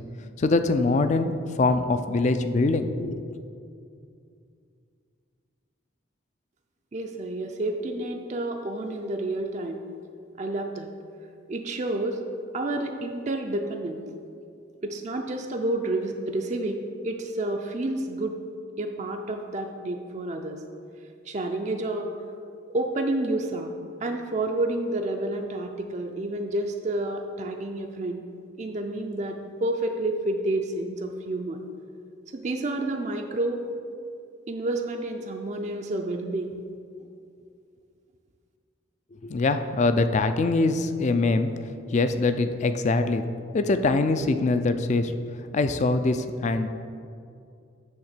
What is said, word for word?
So that's a modern form of village building. Yes, sir. A safety net uh, on in the real time. I love that. It shows our interdependence. It's not just about re- receiving, it uh, feels good a part of that net for others. Sharing a job, opening U S A, and forwarding the relevant article, even just uh, tagging a friend in the meme that perfectly fit their sense of humor. So these are the micro investment in someone else's well-being. Yeah, uh, the tagging is a meme. Yes, that it exactly. It's a tiny signal that says, I saw this and